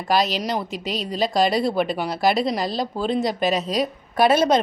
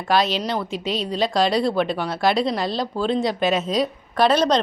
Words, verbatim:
கா எண்ணெய் ஊற்றிட்டு இதில் கடுகு போட்டுக்கோங்க. கடுகு நல்லா பொரிஞ்ச பிறகு கடலைப்பருப்பு